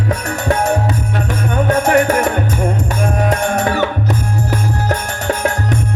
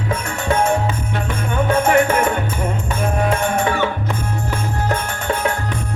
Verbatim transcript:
(no speech)